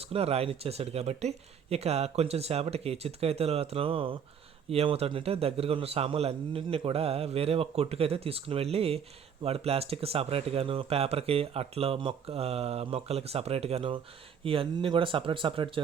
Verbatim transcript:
వేసుకుని రాయినిచ్చేసాడు కాబట్టి ఇక కొంచెం సేపటికి చిత్తుకాయతలో అతను ఏమవుతాడంటే దగ్గరగా ఉన్న సామాన్లు అన్నింటినీ కూడా వేరే ఒక కొట్టుకైతే తీసుకుని వెళ్ళి వాడు ప్లాస్టిక్ సపరేట్గాను, పేపర్కి అట్లా మొక్క మొక్కలకి సపరేట్గాను ఇవన్నీ కూడా సపరేట్ సపరేట్